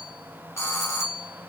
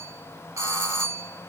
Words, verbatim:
(no speech)